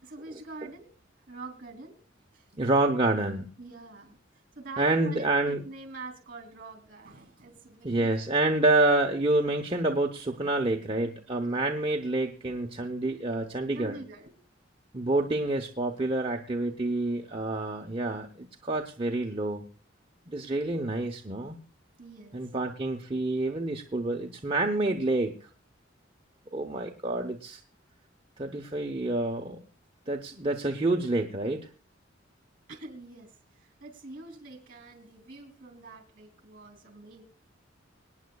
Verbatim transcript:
So which garden? Rock garden? Rock garden. Yeah. So that And nick- and nickname as called rock garden. It's really Yes, and uh, you mentioned about Sukna Lake, right? A man-made lake in Chandi, uh, Chandigarh. Chandigarh. Boating is popular activity. Uh, yeah, its cost very low. It is really nice, no? And Yes. parking fee, even the school bus. It's man-made lake. Oh my God, it's thirty-five. Uh, that's that's a huge lake, right? Yes. That's huge lake and the view from that lake was amazing.